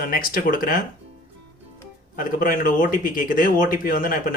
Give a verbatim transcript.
Next கொடுக்குறேன். அதுக்கப்புறம் என்னோடய ஓடிபி கேட்குது. ஓடிபி வந்து நான் இப்போ